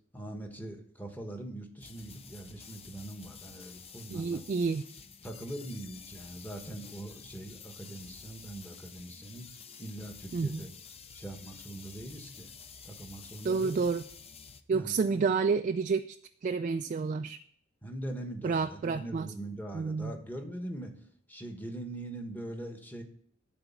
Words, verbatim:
Ahmet'i kafalarım yurt dışına gidip yerleşme planım var. Yani iyi, iyi. Takılır mıyım hiç yani? Zaten o şey akademisyen, ben de akademisyenim. İlla Türkiye'de Hı. şey yapmak zorunda değiliz ki. Takılmak zorunda Doğru değiliz. doğru. Yoksa müdahale edecek tiplere benziyorlar. Hem de ne müdahale. Bırak bırakmaz. Ne müdahale. Hı. Daha görmedin mi? Şey gelinliğinin böyle şey